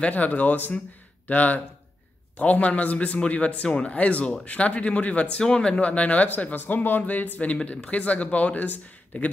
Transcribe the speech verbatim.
Wetter draußen, da braucht man mal so ein bisschen Motivation. Also, schnapp dir die Motivation, wenn du an deiner Website was rumbauen willst, wenn die mit Impresa gebaut ist,